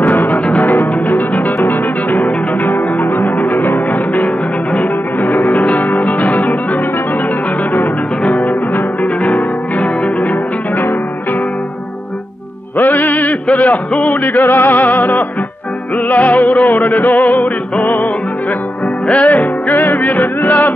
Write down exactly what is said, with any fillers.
De azul y grana, la aurora en el horizonte, es que viene la